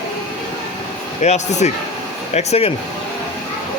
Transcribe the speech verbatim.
এই আসতেছি এক সেকেন্ড।